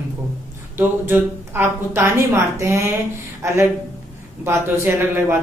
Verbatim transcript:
को। तो जो आपको ताने मारते हैं अलग बातों से, अलग अलग बातों